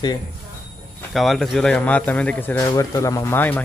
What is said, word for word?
Sí. Cabal recibió la llamada también de que se le había muerto la mamá.